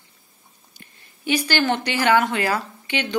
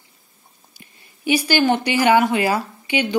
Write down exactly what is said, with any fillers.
ਇਸ ਤੇ ਮੋਤੀ ਹੈਰਾਨ ਹੋਇਆ ਕਿ